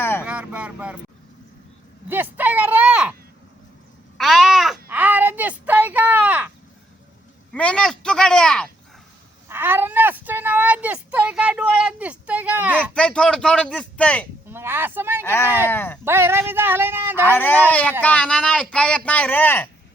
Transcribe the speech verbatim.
बर बर बर दिसतंय का रे? आ अरे दिसतंय का? मी नसतो गड्या. अरे नसतोय ना, दिसतंय का? डोळ्यात दिसतंय का? दिसतंय, थोडं थोडं दिसतंय. मग असं म्हण की बहिरा बी झालंय ना. अरे एका कानानं ऐका येत नाही रे.